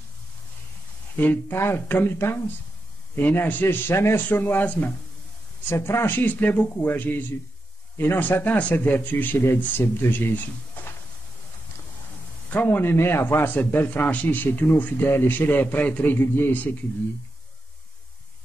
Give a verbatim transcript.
Il parle comme il pense et n'agisse jamais sournoisement. Cette franchise plaît beaucoup à Jésus et l'on s'attend à cette vertu chez les disciples de Jésus. Comme on aimait avoir cette belle franchise chez tous nos fidèles et chez les prêtres réguliers et séculiers,